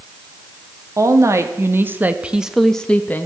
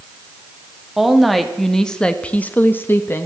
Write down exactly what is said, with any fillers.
All night Eunice lay peacefully sleeping.